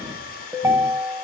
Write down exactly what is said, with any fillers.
(no speech)